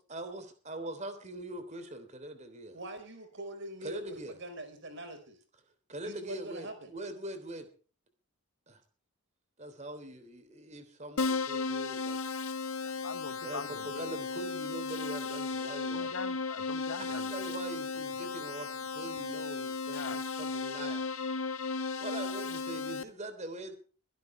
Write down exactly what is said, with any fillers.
I was I was asking you a question. Why are you calling me propaganda is the analysis? What's going to happen? Wait, wait, wait. That's how you, if someone says propaganda because you know very well that's why you getting what because you know it's something liar. What I want to say is, is that the way